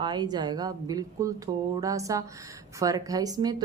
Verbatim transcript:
आ ही जाएगा, बिल्कुल थोड़ा सा फर्क है इसमें। तो